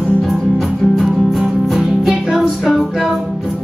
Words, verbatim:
Here comes go-go.